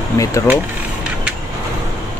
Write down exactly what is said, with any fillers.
Metro